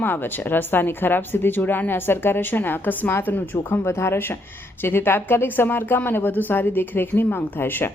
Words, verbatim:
આવે છે. રસ્તાની ખરાબ સ્થિતિ જોડાણને અસર કરે છે અને અકસ્માતનું જોખમ વધારે છે, જેથી તાત્કાલિક સમારકામ અને વધુ સારી દેખરેખની માંગ થાય છે.